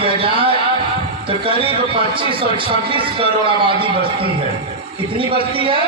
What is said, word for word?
जाए तो करीब पच्चीस और छब्बीस करोड़ आबादी बसती है। कितनी बसती है?